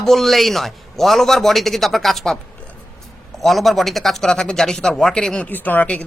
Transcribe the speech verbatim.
বললেই নয়, all over বডিতে কিন্তু আপনার কাজ পাব, অল ওভার বডিতে কাজ করা থাকবে জারি সুতার ওয়ার্কের এবং স্টোন ওয়ার্কের